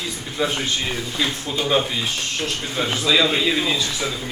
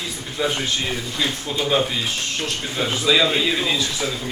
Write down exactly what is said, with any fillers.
Дійсно, підтверджуючи фотографії, що ж підтверджує? Заяви є від інших членів комісії.